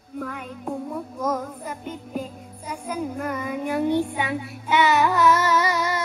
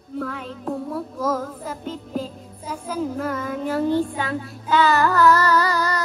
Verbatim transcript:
May kumuko sa pipi sa sanman ng isang tao.